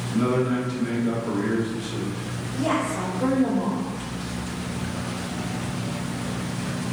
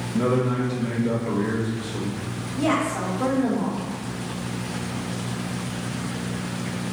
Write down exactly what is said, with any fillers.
Another night to make up arrears of sleep. Yes, I'll burn them all.